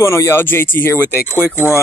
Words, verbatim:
What's going on, y'all? J T here with a quick run